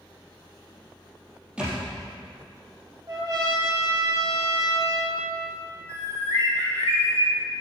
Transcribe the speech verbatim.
(no speech)